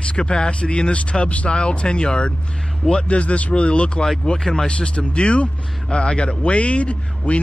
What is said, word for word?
capacity in this tub style ten yard. What does this really look like? What can my system do? Uh, I got it weighed. We